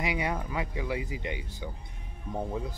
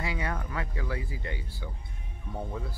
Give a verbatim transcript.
hang out. It might be a lazy day, so come on with us.